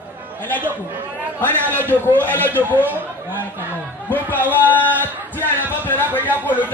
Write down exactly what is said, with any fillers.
ẹ lọ jókòó. wọ́n ní ẹ lọ jókòó ẹ lọ jókòó. gbogbo àwa tí a yàn bọ́ bẹ̀rẹ̀ lápẹ̀yà kó lójú.